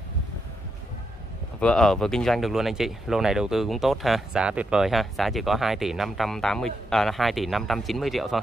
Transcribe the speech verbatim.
Vừa ở vừa kinh doanh được luôn anh chị. Lô này đầu tư cũng tốt ha, giá tuyệt vời ha, giá chỉ có hai tỷ năm trăm tám mươi à, hai tỷ năm trăm chín mươi triệu thôi.